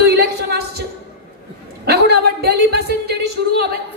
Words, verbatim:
Election আসছে, এখন আবার ডেলি প্যাসেঞ্জারই শুরু হবে।